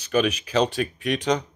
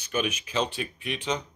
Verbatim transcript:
Scottish Celtic pewter.